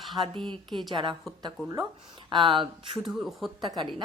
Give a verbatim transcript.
হাদিকে যারা হত্যা করলো, শুধু হত্যাকারী না,